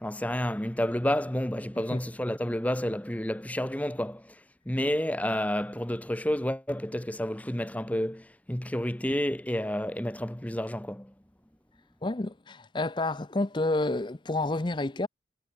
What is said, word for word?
j'en sais rien, une table basse, bon, bah, j'ai pas besoin que ce soit la table basse la plus, la plus chère du monde, quoi. Mais euh, pour d'autres choses, ouais, peut-être que ça vaut le coup de mettre un peu une priorité et, euh, et mettre un peu plus d'argent, quoi. Ouais, non. Euh, par contre, euh, pour en revenir à IKEA,